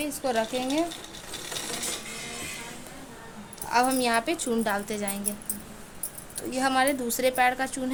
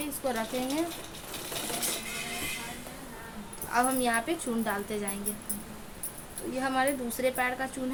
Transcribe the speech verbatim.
इसको रखेंगे। अब हम यहाँ पे चून डालते जाएंगे। तो ये हमारे दूसरे पैर का चून है।